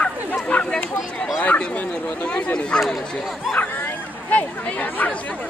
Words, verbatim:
Hai che me ne rodo qui delle cose.